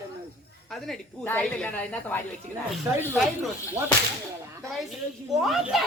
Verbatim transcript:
அது நடி பூ சைடுல நான் என்னத்த வாரி வச்சிக்கிறேன் சைடு சைடு ரோஸ் ஓட்ட இந்த வயசு